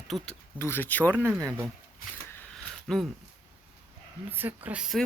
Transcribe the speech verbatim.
Тут дуже чорне небо. Ну, ну це красиво.